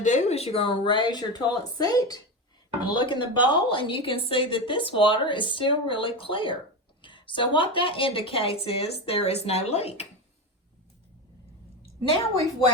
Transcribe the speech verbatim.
do is you're going to raise your toilet seat and look in the bowl, and you can see that this water is still really clear. So what that indicates is there is no leak. Now we've